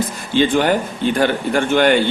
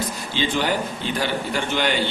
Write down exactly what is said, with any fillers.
ये जो है इधर इधर जो है